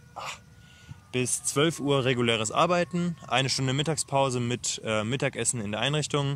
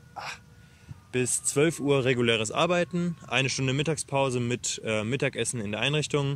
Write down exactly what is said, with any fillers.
bis zwölf Uhr reguläres Arbeiten, eine Stunde Mittagspause mit äh, Mittagessen in der Einrichtung.